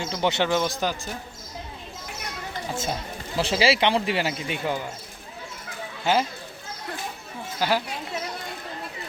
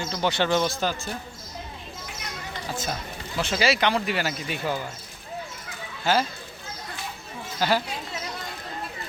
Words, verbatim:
একটু বসার ব্যবস্থা আছে। আচ্ছা বসকে এই কামড় দিবে নাকি দেখো আবার? হ্যাঁ হ্যাঁ